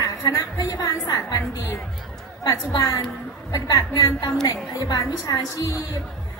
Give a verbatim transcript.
คณะพยาบาลศาสตร์บัณฑิตปัจจุบันปฏิบัติงานตำแหน่งพยาบาลวิชาชีพ